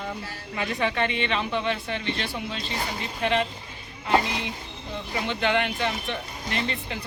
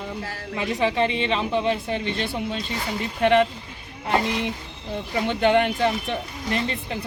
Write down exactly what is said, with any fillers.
माझे सहकारी राम पवार सर, विजय सोमवंशी, संदीप खरात आणि प्रमोद दादा यांचं आमचं नेहमीच त्यांचं